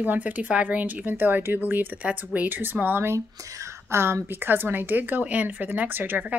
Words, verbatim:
one fifty-five range, even though I do believe that that's way too small on me. Um, because when I did go in for the neck surgery, I forgot